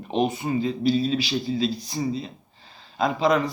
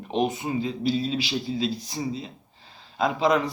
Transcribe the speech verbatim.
olsun diye, bilgili bir şekilde gitsin diye. Yani paranızı